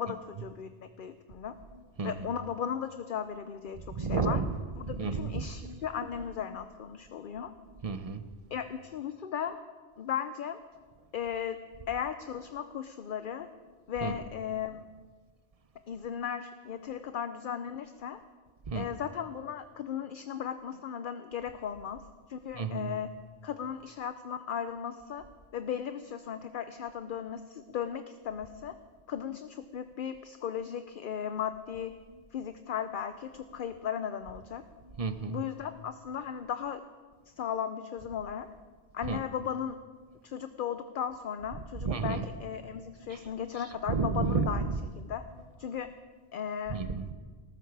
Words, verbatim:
Baba da çocuğu büyütmekle yükümlü. Hı. Ve ona babanın da çocuğa verebileceği çok şey var. Burada bütün Hı. iş yükü annenin üzerine atılmış oluyor. Hı hı. Ya, üçüncüsü de bence e, eğer çalışma koşulları ve e, izinler yeteri kadar düzenlenirse e, zaten buna kadının işini bırakmasına neden gerek olmaz. Çünkü e, kadının iş hayatından ayrılması ve belli bir süre sonra tekrar iş hayatına dönmesi, dönmek istemesi kadın için çok büyük bir psikolojik, e, maddi, fiziksel belki çok kayıplara neden olacak. Hı hı. Bu yüzden aslında hani daha sağlam bir çözüm olarak anne hı. ve babanın çocuk doğduktan sonra çocuk hı hı. belki e, emzik süresini geçene kadar babanın da aynı şekilde. Çünkü e,